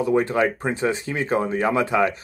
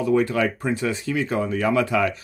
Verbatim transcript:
all the way to like Princess Himiko and the Yamatai.